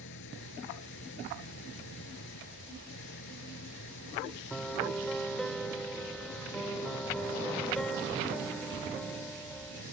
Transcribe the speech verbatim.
(no speech)